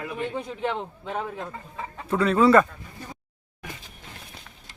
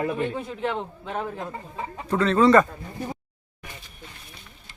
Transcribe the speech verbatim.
Shoot घ्या भाऊ, बराबर घ्या. कुठून इकडून का?